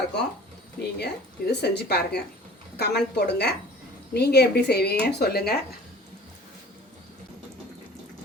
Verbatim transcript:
இருக்கும். நீங்கள் இது செஞ்சு பாருங்கள், கமெண்ட் போடுங்க. நீங்கள் எப்படி செய்வீங்கன்னு சொல்லுங்கள்.